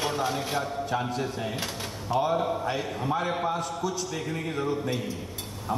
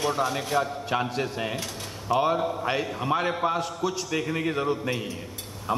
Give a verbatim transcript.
Report आने का chances हैं और हमारे पास कुछ देखने की ज़रूरत नहीं है।